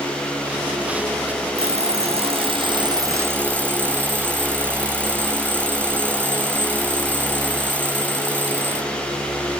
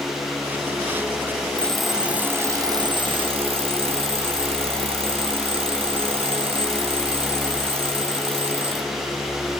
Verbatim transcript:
(no speech)